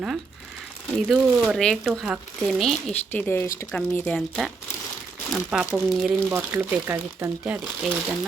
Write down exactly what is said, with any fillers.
ಇದು ರೇಟು ಹಾಕ್ತೀನಿ ಇಷ್ಟಿದೆ ಇಷ್ಟು ಕಮ್ಮಿ ಇದೆ ಅಂತ. ನಮ್ಮ ಪಾಪಗೆ ನೀರಿನ ಬಾಟ್ಲು ಬೇಕಾಗಿತ್ತಂತೆ, ಅದಕ್ಕೆ ಇದನ್ನು